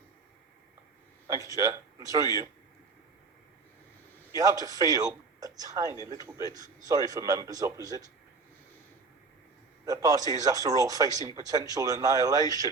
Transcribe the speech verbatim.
Thank you, Chair. And through you, you have to feel a tiny little bit sorry for members opposite. Their party is, after all, facing potential annihilation.